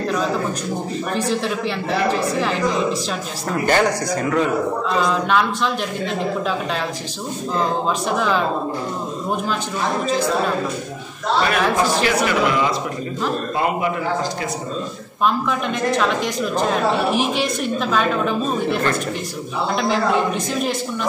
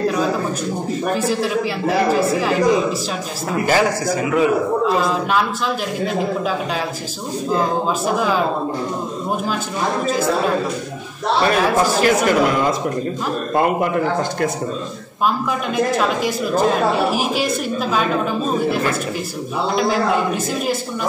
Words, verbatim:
తర్వాత కొంచెము ఫిజియోథెరపీ అంతా చేసి ఆయన్ని డిశ్చార్జ్ చేస్తాం. డయాలసిస్ ఎన్ని రోజులు? నాలుగు సార్లు జరిగిందండి ఇప్పుడు దాకా డయాలసిస్. వరుసగా రోజు మార్చి రోజు చేస్తూనే ఉన్నాం. పామ్ కార్ట్ అనేది చాలా కేసులు వచ్చాయండి. ఈ కేసు ఇంత బ్యాడ్ అవ్వడము ఇదే ఫస్ట్ కేసు. అంటే మేము రిసీవ్ చేసుకున్న